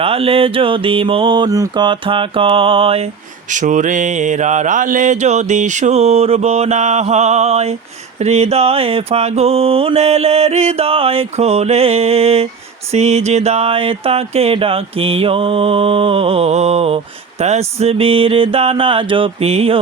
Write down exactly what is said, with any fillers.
আড়ালে যদি মন কথা কয়, সুরের আড়ালে যদি সুর বোনা হয়, হৃদয়ে ফাগুন এলে হৃদয় খোলে, সিজদায় তাকে ডাকিও, তসবির দানা জপিও।